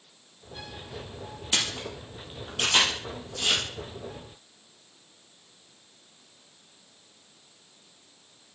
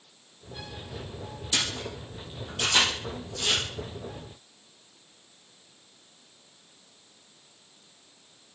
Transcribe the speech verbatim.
(no speech)